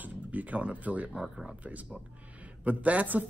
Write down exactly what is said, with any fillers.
to become an affiliate marketer on Facebook. But that's a